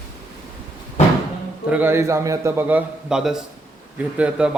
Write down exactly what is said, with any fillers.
तर गाईज आम्ही आता बघा दादाच घेतोय आता